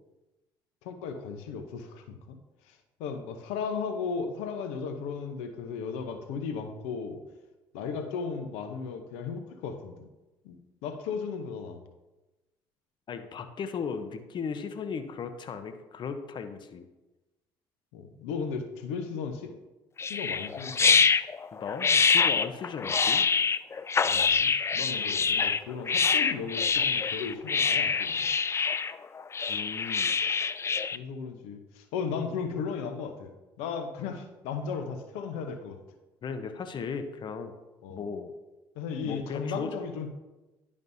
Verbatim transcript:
평가에 관심이 없어서 그런가? 그냥 막 사랑하고 사랑한 여자 결혼하는데 그 여자가 돈이 많고 나이가 좀 많으면 그냥 행복할 것 같은데. 나 키워주는 거잖아. 아니, 밖에서 느끼는 시선이 그렇지 않을, 그렇다 이거지. 어, 너 근데 주변 시선 시, 신경 많이 쓰는 편이야? 나? 그거 안 쓰지 않았지? 아, 그래? 난 근데 뭔가 그런 사적인 연애 시선 별로 신경 아예 안 쓰거든. 음, 그래서 그런지. 어, 난 그런 결론이 난 것 같아. 나 그냥 남자로 다시 태어나야 될 것 같아. 그래, 근데 사실, 그냥, 어. 뭐, 그래서 뭐, 이 그냥 주어진, 장단점이 좀